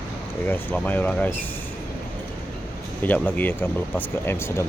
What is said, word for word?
Oke guys, lama ya orang guys. Kejap lagi akan melepas ke Amsterdam.